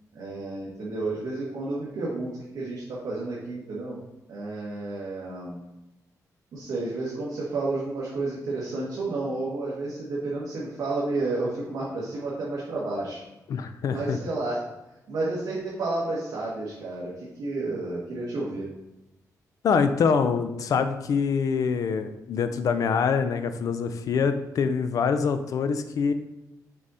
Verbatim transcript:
Eh, entendeu? De vez em quando eu me pergunto o que que a gente está fazendo aqui, entendeu? É, não sei, de vez em quando você fala algumas coisas interessantes ou não, ou às vezes, dependendo do que você me fala, me- eu fico mais para cima ou até mais para baixo. Mas sei lá. Mas eu sei que tem palavras sábias, cara. O que que eu queria te ouvir? Não, então, sabe que dentro da minha área, né, que é a filosofia, teve vários autores que